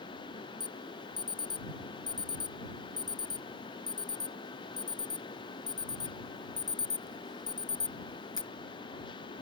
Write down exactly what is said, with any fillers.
(no speech)